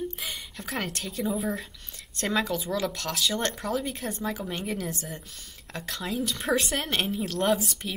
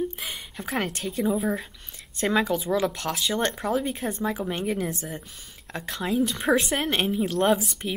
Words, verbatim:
have kind of taken over Saint Michael's World of Postulate, probably because Michael Mangan is a, a kind person and he loves people.